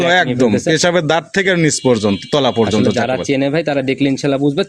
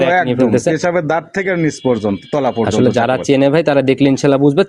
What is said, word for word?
একদম পেশাবের দাঁত থেকে নিচ পর্যন্ত তলা পর্যন্ত। যারা চেনে ভাই তারা দেখলে ইনশাআল্লাহ বুঝবে।